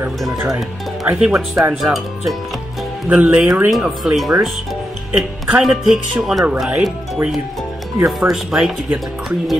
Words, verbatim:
We're gonna try. I think what stands out is like the layering of flavors. It kind of takes you on a ride where you, your first bite, you get the creamy